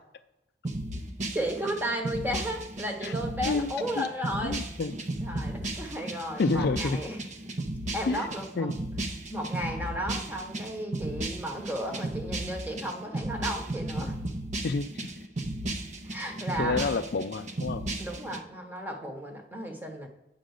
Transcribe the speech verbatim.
Chị có tài nuôi cá là chị nuôi bé nó ú lên rồi. Trời rồi một ngày em đót luôn. Một ngày nào đó xong cái chị mở cửa và chị nhìn vô chị không có thấy nó đót chị nữa. Là nó lật bụng rồi đúng không? Đúng rồi, nó lật bụng rồi đó, nó hy sinh rồi.